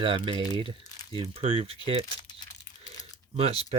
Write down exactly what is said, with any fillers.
that I made, the improved kit. Much better.